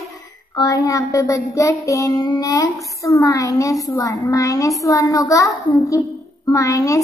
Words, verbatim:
और यहाँ पे बच गया ten x minus one, minus one होगा क्योंकि माइनस